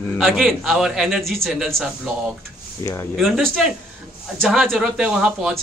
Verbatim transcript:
no. Again, our energy channels are blocked. Yeah, yeah. You understand? जहाँ जरूरत है वहाँ पहुँच